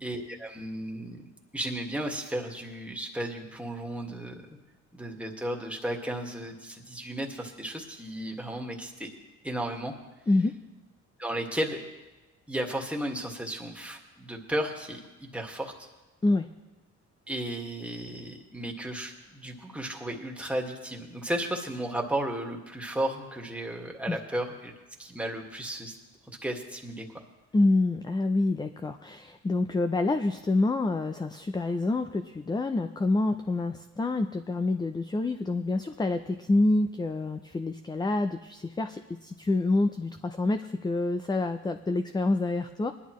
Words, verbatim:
Et hem, j'aimais bien aussi faire du je sais pas, du plongeon de de de hauteur de je sais pas quinze, heu, dix-sept-dix-huit mètres, enfin, c'est des choses qui vraiment m'excitaient énormément Mmh mh. dans lesquelles il y a forcément une sensation f de peur qui est hyper forte Ouais. et mais que j du coup, que je trouvais ultra addictive. Donc ça, je pense, c'est mon rapport le le plus fort que j'ai, heu, à la peur et ce qui m'a le plus s en tout cas stimulé, quoi. Mmh, ah oui, d'accord. Donc heu, bah, là, justement, heu, c'est un super exemple que tu donnes. Comment ton instinct, il te permet de de survivre. Donc bien sûr, tu as la technique, heu, tu fais de l'escalade, tu sais faire. Si si tu montes du trois cents mètres, c'est que ça, tu as de l'expérience derrière toi.